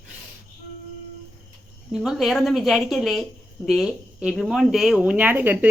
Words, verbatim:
നിങ്ങൾ വേറൊന്നും വിചാരിക്കല്ലേ. ദേ എബിമോൻ ദേ ഊഞ്ഞാല് കെട്ട്